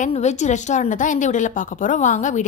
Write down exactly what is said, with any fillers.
Veg restaurant தான் இந்த வீடியோல பார்க்க போறோம். வாங்க வீடியோ